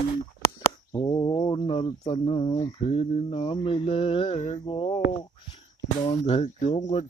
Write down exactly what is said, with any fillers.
हो नर्तन फिर ना मिलेगो, बांधे क्यों